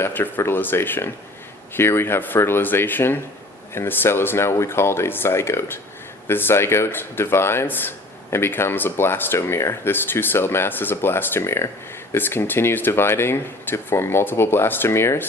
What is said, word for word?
after fertilization. Here we have fertilization, and the cell is now what we call a zygote. The zygote divides and becomes a blastomere. This two-celled mass is a blastomere. This continues dividing to form multiple blastomeres,